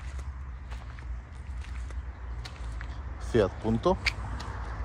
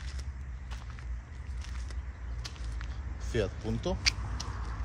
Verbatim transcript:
Fiat Punto.